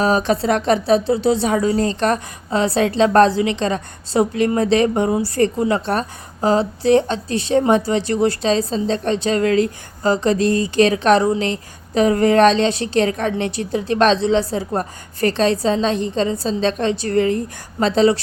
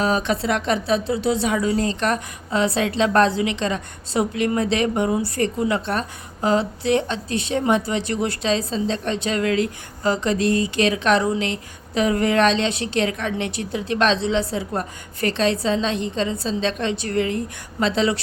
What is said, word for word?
कचरा करता तर तो झाडूने एका साईडला बाजूने करा. सोपलीमध्ये भरून फेकू नका. ते अतिशय महत्त्वाची गोष्ट आहे. संध्याकाळच्या वेळी कधीही केर काढू नये. तर वेळ आली अशी केर काढण्याची तर ती बाजूला सरकवा, फेकायचा नाही. कारण संध्याकाळची वेळी माता लक्ष्मी